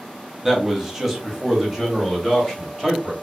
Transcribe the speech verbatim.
That was just before the general adoption of typewriters.